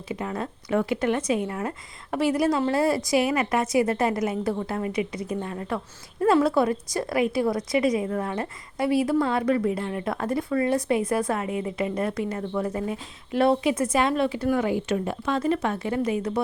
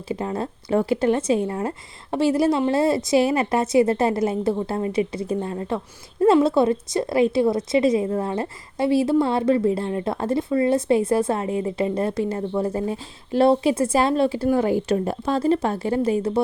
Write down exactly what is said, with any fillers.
ലോക്കറ്റാണ്, ലോക്കറ്റല്ല ചെയിനാണ്. അപ്പോൾ ഇതിൽ നമ്മൾ ചെയിൻ അറ്റാച്ച് ചെയ്തിട്ട് അതിൻ്റെ ലെങ്ത് കൂട്ടാൻ വേണ്ടി ഇട്ടിരിക്കുന്നതാണ് കേട്ടോ. ഇത് നമ്മൾ കുറച്ച് റേറ്റ് കുറച്ചിട്ട് ചെയ്തതാണ്. അപ്പോൾ ഇത് മാർബിൾ ബീഡാണ് കേട്ടോ. അതിൽ ഫുള്ള് സ്പേസേഴ്സ് ആഡ് ചെയ്തിട്ടുണ്ട്. പിന്നെ അതുപോലെ തന്നെ ലോക്കറ്റ്, ചാം ലോക്കറ്റിന് റേറ്റ് ഉണ്ട്. അപ്പോൾ അതിന് പകരം ഇതുപോലെ